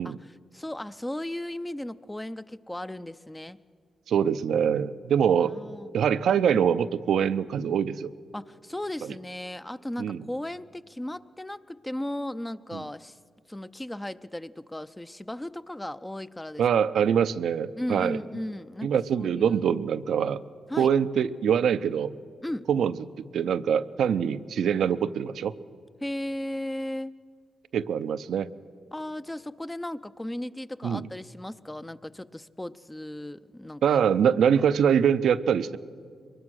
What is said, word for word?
あ、うん。そう、あ、そういう意味での公園が結構あるんですね。そうですね。でも、あやはり海外の方がもっと公園の数多いですよ。やっあ、あ、そうですぱり。ね。あとなんかうん。公園って決まってなくても、なんうん。かしその木が生えてたりとか、そういう芝生とかが多いからですかああ、ありね。ますね。うんうはい。んうん。なんか今住んでるロンそういう、ドンなんかは、はい。公園って言わないけど、うん。コモンズって言ってなんか単に自然が残ってる場所へえ。結構ありますね。ああ、じゃあそこでなんかコミュニティとかあったりうん。しますか？なんかちょっとスポーツなんかやっああ、な、たりとか。何かしらイベントやったりして